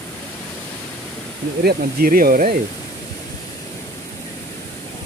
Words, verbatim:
Riết mà gì riều đấy.